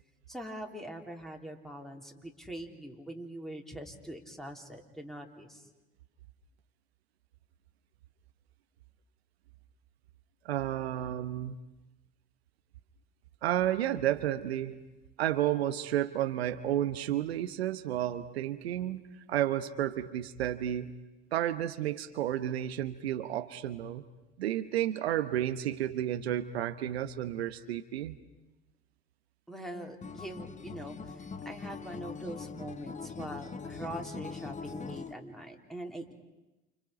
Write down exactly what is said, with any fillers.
So, have you ever had your balance betray you when you were just too exhausted to notice? Um, uh, yeah, definitely. I've almost tripped on my own shoelaces while thinking I was perfectly steady. Tiredness makes coordination feel optional. Do you think our brains secretly enjoy pranking us when we're sleepy? Well, you you know, I had one of those moments while grocery shopping late at night, and I